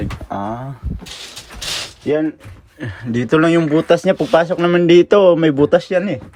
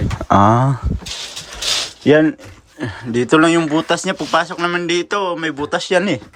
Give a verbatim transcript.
Ah. Yan. Dito lang yung butas niya. Pagpasok naman dito, may butas yan eh.